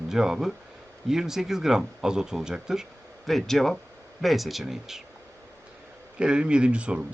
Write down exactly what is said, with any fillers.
Cevabı yirmi sekiz gram azot olacaktır ve cevap B seçeneğidir. Gelelim yedinci sorumuza.